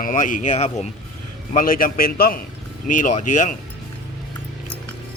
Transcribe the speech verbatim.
ออกมาอีกเนี่ยครับผมมันเลยจำเป็นต้องมีหล่อเยื้อง